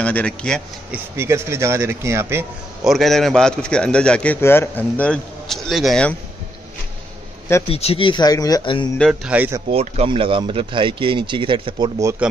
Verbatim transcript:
जगह दे रखी है, स्पीकर्स के लिए जगह दे रखी है यहाँ पे। और गाइस अगर मैं बात कुछ के अंदर जाके, तो यार अंदर चले गए हम यार, पीछे की साइड मुझे अंदर थाई सपोर्ट कम लगा, मतलब थाई के नीचे की साइड सपोर्ट बहुत कम